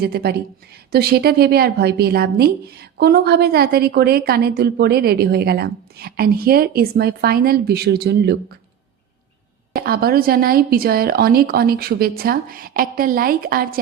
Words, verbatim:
যেতে পারি। তো সেটা ভেবে আর ভয় পেয়ে লাভ নেই, কোনোভাবে তাড়াতাড়ি করে কানের দুল পরে রেডি হয়ে গেলাম। And here is my final বিসর্জন লুক। আবারও জানাই বিজয়ার অনেক অনেক শুভেচ্ছা। একটা লাইক আর